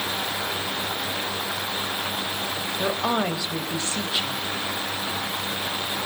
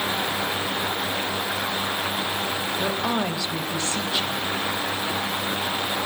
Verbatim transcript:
Your eyes will beseech me.